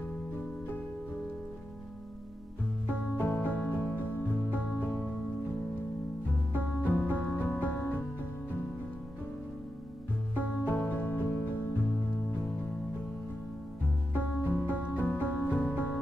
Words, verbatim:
(no speech)